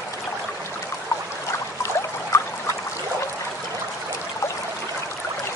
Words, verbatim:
(no speech)